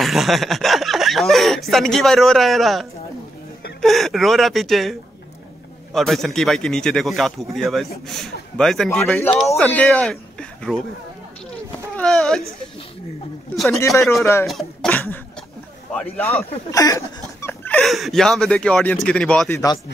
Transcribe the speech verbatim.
सनकी भाई रो रहा है ना, रो रहा पीछे। और भाई सनकी भाई के नीचे देखो क्या थूक दिया भाई। भाई सनकी भाई सनकी भाई रो, सनकी भाई रो रहा है। यहाँ पे देखिए ऑडियंस कितनी बहुत ही